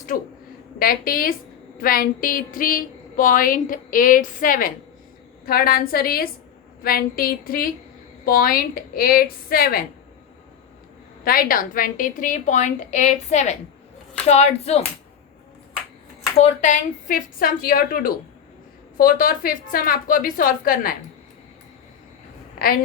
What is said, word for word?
two, that is twenty-three point eight seven. Third answer is twenty-three point eight seven. Write down twenty-three point eight seven. Short zoom. Fourth and fifth sums you have to do. Fourth और fifth sum आपको अभी solve करना है. And